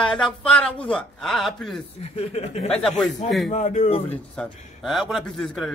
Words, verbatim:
Anafara kuzwa. Ah, please. Baita boys. Ovulate sana. Ah, kuna business kana